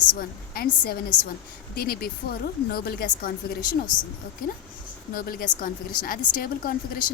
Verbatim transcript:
Yes one and seven yes one దీని before Nobel gas configuration వస్తుంది. ఓకేనా, Nobel gas configuration అది stable configuration